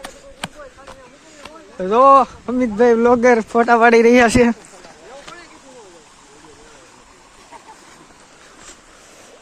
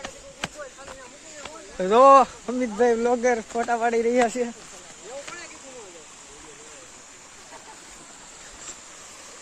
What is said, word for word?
જો અમિતભાઈ બ્લોગર ફોટા પાડી રહ્યા છે.